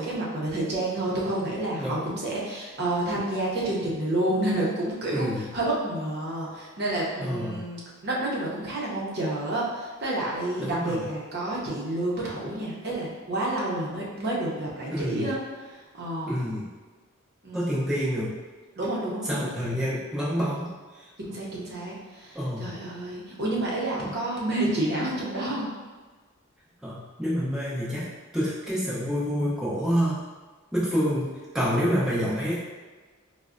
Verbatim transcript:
cái mặt mà về thời trang thôi, tôi không nghĩ là họ cũng sẽ uh, tham gia cái chương trình này luôn, nên là cũng kiểu ừ. hơi bất ngờ, nên là ừ. um, nó nói chung là cũng khá là mong chờ á. Với lại đúng đặc biệt là có chị Lương Bích Hữu nha, đấy là quá lâu rồi mới mới được gặp lại chị á. ờ. ừ. Có tiền tiền rồi. Đúng rồi, đúng. Sau một thời gian vắng bóng. Chính xác, chính xác. ờ. Trời ơi. Ủa nhưng mà ấy là có mê chị nào trong đó? Ờ, nếu mà mê thì chắc tôi thích cái sự vui vui của Bích Phương. Còn nếu mà về giọng hát